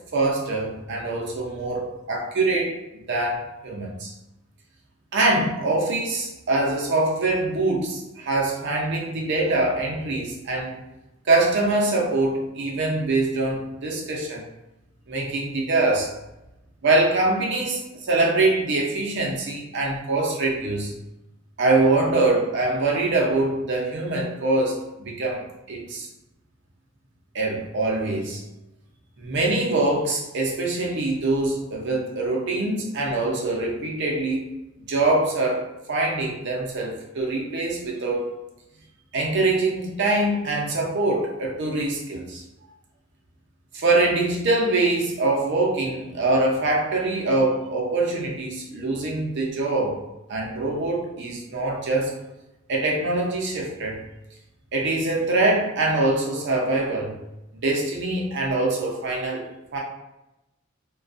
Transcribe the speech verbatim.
faster, and also more accurate than humans. And Office as a software boots has handling the data entries and customer support even based on discussion, making the task. While companies celebrate the efficiency and cost reduce, I wondered, I'm worried about the human cost become its ev- always. Many works, especially those with routines and also repeatedly jobs, are finding themselves to replace without encouraging time and support uh, to reskills. For a digital ways of working or a factory of opportunities losing the job and robot is not just a technology shifted. It is a threat and also survival, destiny and also final